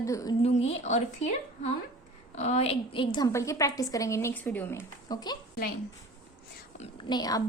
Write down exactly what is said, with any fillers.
दूंगी और फिर हम एक एग्जाम्पल की प्रैक्टिस करेंगे नेक्स्ट वीडियो में। ओके, लाइन नहीं आप